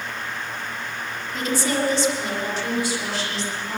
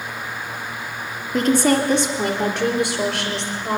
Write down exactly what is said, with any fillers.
We can say at this point that dream distortion is the